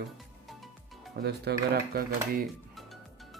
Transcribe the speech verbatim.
और दोस्तों अगर आपका कभी